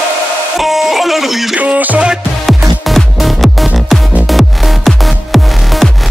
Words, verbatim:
Oh, I never leave your side.